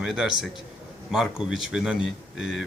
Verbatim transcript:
edersek Markovic ve Nani e,